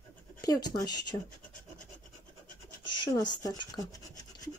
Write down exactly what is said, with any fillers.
piętnaście, trzynasteczka,